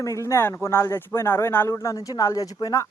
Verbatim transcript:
మిగిలినాయి అనుకో, నాలుగు చచ్చిపోయిన అరవై నాలుగులో నుంచి నాలుగు చచ్చిపోయినా